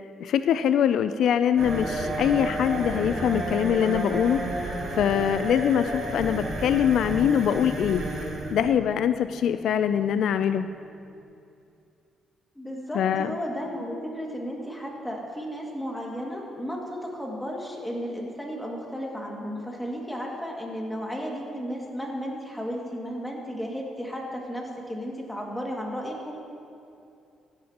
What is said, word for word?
فكرة حلوة اللي قُلتِ لي عليها إن مش أي حد هيفهم الكلام اللي أنا باقوله، فلازم أشوف أنا باتكلم مع مين وباقول إيه، ده هيبقى أنسب شيء فعلًا إن أنا أعمله. ف بالضبط، هو ده يعني فكرة إن أنتِ حتى في ناس معيّنة ما بتتقبّلش إن الإنسان يبقى مختلف عنهم، فخلّيكِ عارفة إن النوعية دي من الناس مهما أنتِ حاولتِ، مهما أنتِ جاهدتِ حتى في نَفْسِك إن أنتِ تعبّري عن رأيِك